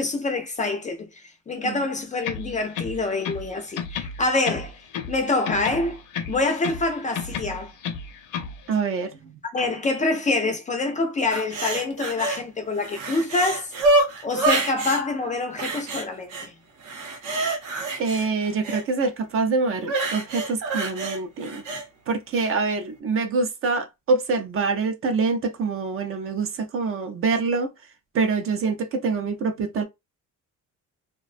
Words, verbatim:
súper excited. Me encanta porque es súper divertido y muy así. A ver, me toca, ¿eh? Voy a hacer fantasía. A ver. A ver, ¿qué prefieres? ¿Poder copiar el talento de la gente con la que cruzas o ser capaz de mover objetos con la mente? Eh, yo creo que ser capaz de mover objetos con la mente. Porque, a ver, me gusta observar el talento, como, bueno, me gusta como verlo, pero yo siento que tengo mi propio talento